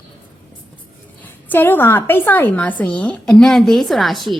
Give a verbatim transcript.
ကျဲတို့ကပိတ်စတွေမှာဆိုရင်အနံသေးဆိုတာရှိ